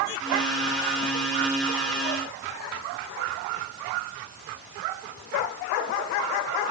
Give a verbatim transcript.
(no speech)